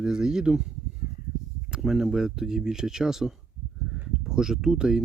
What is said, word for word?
Де заїду, в мене буде тоді більше часу. Похоже тут і